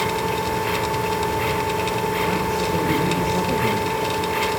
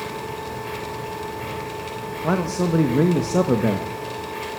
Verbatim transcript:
Why don't somebody ring the supper bell?